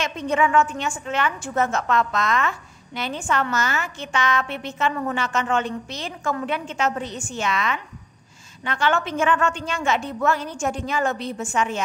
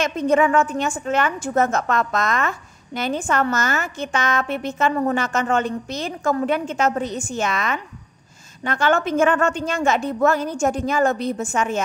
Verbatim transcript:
Pinggiran rotinya sekalian juga nggak apa-apa. Nah ini sama, kita pipihkan menggunakan rolling pin, kemudian kita beri isian. Nah kalau pinggiran rotinya nggak dibuang, ini jadinya lebih besar ya.